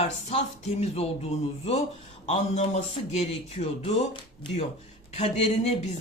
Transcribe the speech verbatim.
saf temiz olduğunuzu anlaması gerekiyordu diyor. Kaderine biz